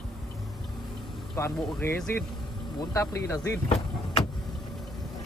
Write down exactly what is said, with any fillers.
Toàn bộ ghế zin, bốn táp ly là zin.